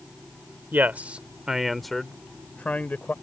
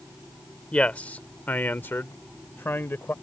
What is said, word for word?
"Yes," I answered, trying to quiet